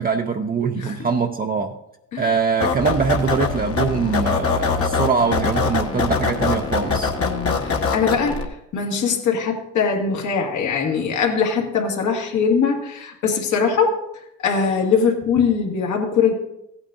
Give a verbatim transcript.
على ليفربول ومحمد صلاح. آه كمان بحب طريقة لعبهم، آه، السرعة والهجمات المرتدة حاجة تانية خالص. انا بقى مانشستر حتى النخاع، يعني قبل حتى ما صلاح يلمع. بس بصراحة آه ليفربول بيلعبوا كرة